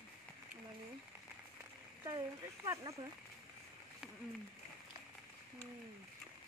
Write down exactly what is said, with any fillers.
Ini teh cepat apa? Hmm. Hmm.